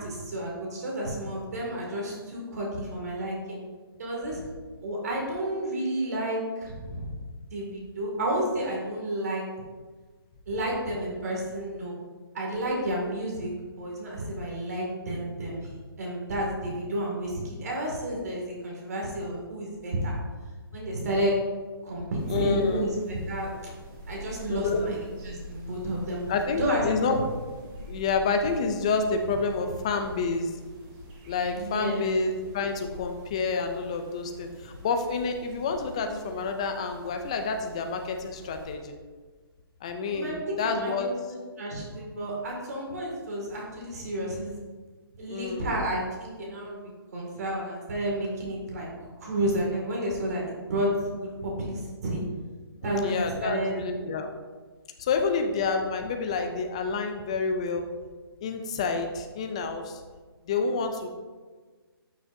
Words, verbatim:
artists too. I could just that some of them are just too cocky for my liking. There was this. Oh, I don't really like Davido. I won't say I don't like like them in person. No, I like their music, but it's not as if I like them. Them. Um, that's Davido and Wizkid. Ever since there is a controversy of who is better, when they started competing, who is Mm, better, I just lost my interest in both of them. I think Though I it's still, not. Yeah, but I think it's just a problem of fan base, like fan yeah, base trying to compare and all of those things. But in a, if you want to look at it from another angle, I feel like that's their marketing strategy. I it might mean, be their that's what. marketing strategy, but at some point it was actually serious. It's later, I Mm, think they now reconciled and started making it like a cruise. And then when they saw that it brought good publicity, that's when they yeah, that's started. really yeah. So even if they are like maybe like they align very well inside in house, they won't want to